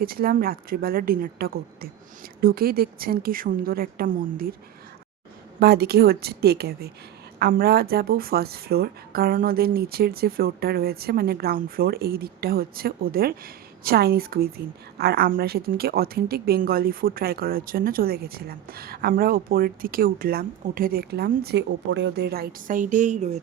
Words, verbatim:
গেছিলাম রাত্রিবেলা ডিনারটা করতে। ঢুকেই দেখছেন কি সুন্দর একটা মন্দির, বাদিকে হচ্ছে টেক অ্যাওয়ে। আমরা যাব ফার্স্ট ফ্লোর, কারণ ওদের নিচের যে ফ্লোরটা রয়েছে মানে গ্রাউন্ড ফ্লোর, এই দিকটা হচ্ছে ওদের চাইনিজ কুইজিন। আর আমরা সেদিনকে অথেন্টিক বেঙ্গলি ফুড ট্রাই করার জন্য চলে গেছিলাম। আমরা ওপরের দিকে উঠলাম, উঠে দেখলাম যে ওপরে ওদের রাইট সাইডেই রয়েছে